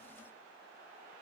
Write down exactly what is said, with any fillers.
(no speech)